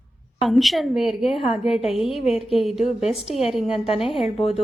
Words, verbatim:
Function ವೇರ್ಗೆ ಹಾಗೆ daily ವೇರ್ಗೆ ಇದು best earring ಅಂತಲೇ ಹೇಳ್ಬೋದು.